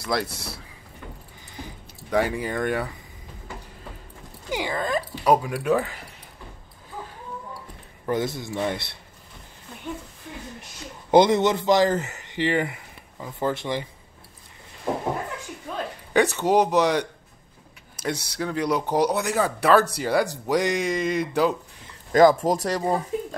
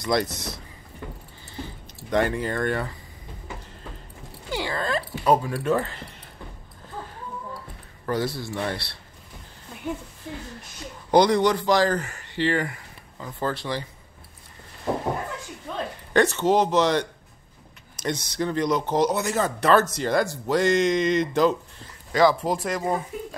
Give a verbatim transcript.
Lights. Dining area. Open the door. Bro, this is nice. My hands are freezing as shit. Only wood fire here, unfortunately. That's actually good. It's cool, but it's gonna be a little cold. Oh, they got darts here. That's way dope. They got a pool table.